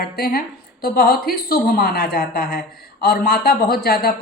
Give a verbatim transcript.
करते हैं तो बहुत ही शुभ माना जाता है और माता बहुत ज़्यादा